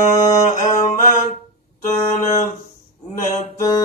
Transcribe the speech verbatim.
أمتنا اثنتين